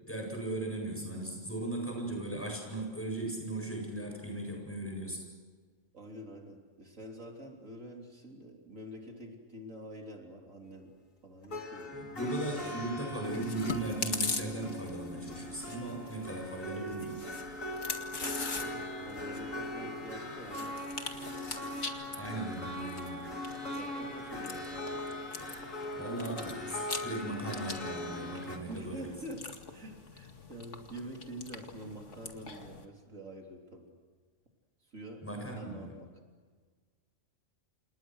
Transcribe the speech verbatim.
Diğer türlü öğrenemiyorsun. Hani zorunda kalınca böyle açlıktan öleceksin. O şekilde artık yemek yapmayı öğreniyorsun. Aynen aynen. E sen zaten öğrencisin de memlekete gittiğinde ailen var, annen falan yapıyor. Burada da yurtta kalıyorum. Ürünlerden, yemeklerden faydalanmaya çalışıyorsun. Ama ne kadar faydalı bilmiyorum. Aynen öyle. Valla sürekli makarna yapıyorum. Makarnayla doyuyoruz. Yani yemek deyince aklıma makarna gelmesi de ayrı tabii. Suya makarna atmak.